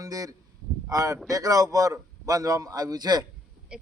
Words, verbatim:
મંદિર આ ટેકરા ઉપર બાંધવામાં આવ્યું છે।